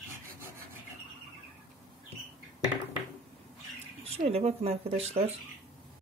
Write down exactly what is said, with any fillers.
Şöyle bakın arkadaşlar.